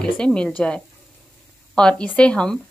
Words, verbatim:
से मिल जाए। और इसे हम